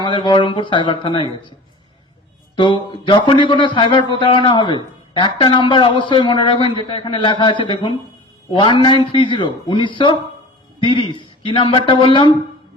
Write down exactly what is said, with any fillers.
আমাদের বহরমপুর সাইবার থানায় গেছে। তো যখনই কোনো সাইবার প্রতারণা হবে একটা নাম্বার অবশ্যই মনে রাখবেন, যেটা এখানে লেখা আছে দেখুন, ওয়ান নাইন থ্রি জিরো উনিশশো তিরিশ। কি নাম্বারটা বললাম?